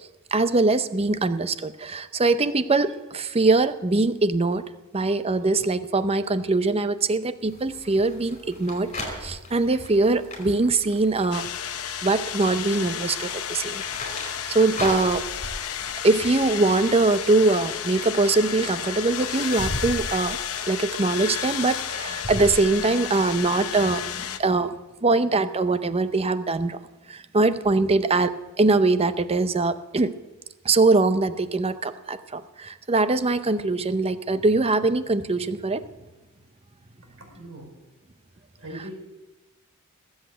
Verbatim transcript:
as well as being understood. So I think people fear being ignored by uh, this. Like for my conclusion, I would say that people fear being ignored, and they fear being seen, uh, but not being understood at the same time. So uh, if you want uh, to uh, make a person feel comfortable with you, you have to uh, like acknowledge them, but at the same time uh, not uh, uh, point at uh, whatever they have done wrong, not point it at in a way that it is uh, so wrong that they cannot come back from. So that is my conclusion. Like uh, do you have any conclusion for it? No. Thank you.